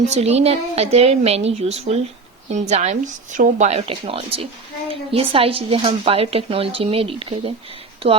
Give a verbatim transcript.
Insulin and other many useful enzymes through biotechnology. ये सारी चीज़ें हम बायोटेक्नोलॉजी में रीड करते हैं। तो